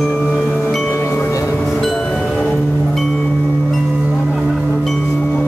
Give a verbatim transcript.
(no speech)